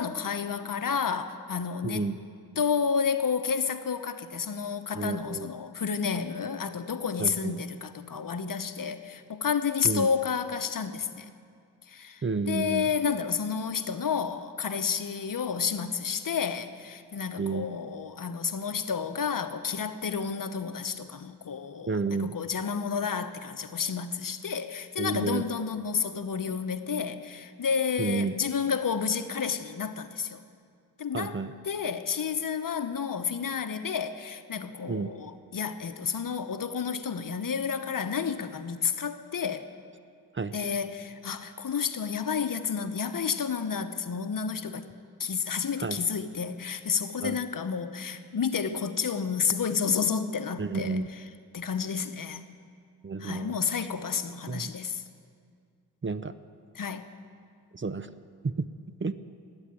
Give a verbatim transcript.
の会話からあのネットでこう検索をかけてその方のそのフルネーム、あとどこに住んでるかとかを割り出してもう完全にストーカー化しちゃうんですね。でなんだろう、その人の彼氏を始末してなんかこうあのその人がこう嫌ってる女友達とかもこうなんかこう邪魔者だって感じでこう始末して、でなんかどんどんどんどん外堀を埋めて、で自分がこう無事彼氏になったんですよ。でもなってシーズンワンのフィナーレでなんかこう、いや、えーと、その男の人の屋根裏から何かが見つかって、はい、であこの人はやばいやつなんだ、やばい人なんだってその女の人が気づ初めて気づいて、はい、でそこでなんかもう見てるこっちをすごいゾゾゾってなって、うん、って感じですね、うん、はい、もうサイコパスの話です。なんかはいそうだ